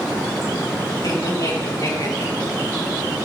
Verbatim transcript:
taking it